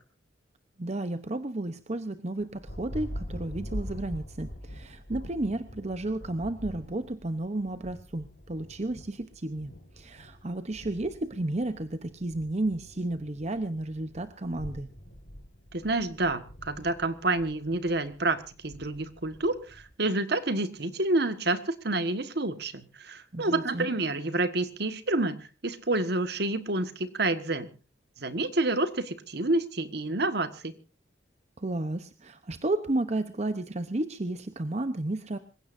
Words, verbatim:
Да, я пробовала использовать новые подходы, которые увидела за границей. Например, предложила командную работу по новому образцу. Получилось эффективнее. А вот еще есть ли примеры, когда такие изменения сильно влияли на результат команды? Ты знаешь, да, когда компании внедряли практики из других культур, результаты действительно часто становились лучше. Ну вот, Удивительно. например, европейские фирмы, использовавшие японский кайдзен, заметили рост эффективности и инноваций. Класс. А что вот помогает сгладить различия, если команда не сработала?